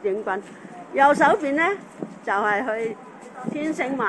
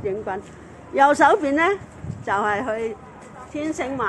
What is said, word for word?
影品。右手邊咧就係去天星碼。